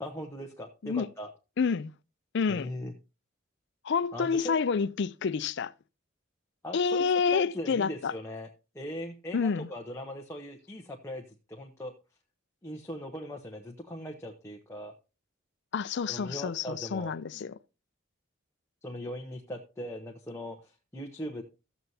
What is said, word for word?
あ、ほんとですか。良かっにた。うん、うへん。え。ほんとあ、にじゃ、け最後にびっくりした。あ、そういうサプライ「ええ！」っズいいですよてなった。ね。ええ映画とうん。かドラマでそういういいサプライズってほんと印象に残りますよね。ずっと考えちゃうっていうか。あ、そうそのそうそうそう、見終わった後そうなんでもすよ。その余韻に浸って、なんかその YouTube